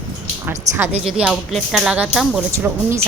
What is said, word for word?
আর ছাদে যদি আউটলেটটা লাগাতাম বলেছিল উনিশ